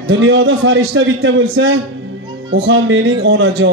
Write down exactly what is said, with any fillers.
Dunyoda farishta bitta bo'lsa, u ham mening onajon.